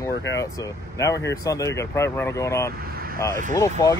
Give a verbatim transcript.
work out. So now we're here Sunday. We got a private rental going on. Uh, it's a little foggy.